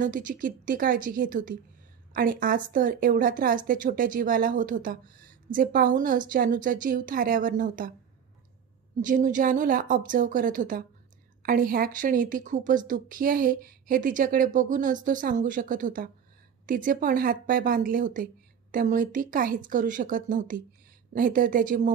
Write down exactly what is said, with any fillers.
तिची किती काळजी घेत होती आणि आज तर एवढा त्रास त्या छोट्या जीवाला होत होता, जे पाहूनच जानूचा जीव थाऱ्यावर नव्हता. जिनू जानूला ऑब्झर्व करत होता आणि ह्या क्षणी ती खूपच दुःखी आहे हे तिच्याकडे बघूनच तो सांगू शकत होता. तिचे पण हातपाय बांधले होते, त्यामुळे ती काहीच करू शकत नव्हती. नाहीतर त्याची